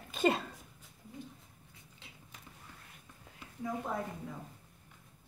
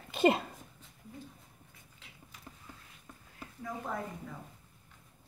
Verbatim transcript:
Yeah. No biting though.